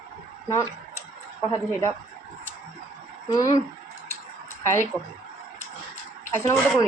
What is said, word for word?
nó có সাথে সেটা হুম খাই দেখো আসলে মতো করে